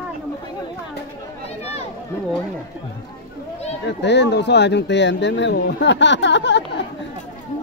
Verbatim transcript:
Nó bố nhỉ? Cái tiền đồ xoài trong tiền đến mấy bố.